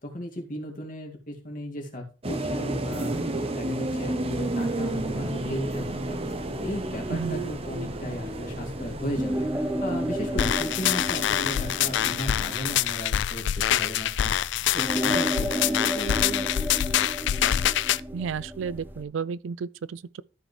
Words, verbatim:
তখন এই যে বিনোদনের পেছনে এই যে সাবস্ক্রিপশন বা দেখা যাচ্ছে টাকা বা বিল দেওয়া, এই ব্যাপারটা কিন্তু অনেকটাই আসলে সাশ্রয় হয়ে যাবে। আ বিশেষ করে প্রতি মাসে আসলে একটা বিধান লাগানো আমার আসলে যেতে হবে না। হ্যাঁ, আসলে দেখুন এভাবে কিন্তু ছোট, ছোট